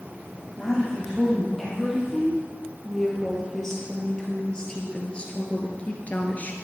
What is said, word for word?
Not if I told him everything. Leopold hissed from between his teeth and struggled to keep down his